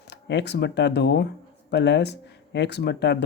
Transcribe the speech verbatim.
x बटा दो plus x बटा दो